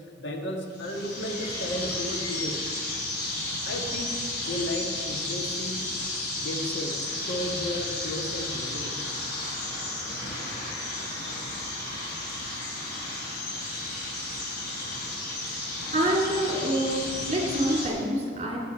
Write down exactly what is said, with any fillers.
bangles and look like the style of old videos. I think they like expressing themselves, showing their clothes and music. And uh, like sometimes I